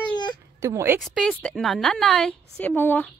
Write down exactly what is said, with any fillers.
từ một express nè nè này xem mua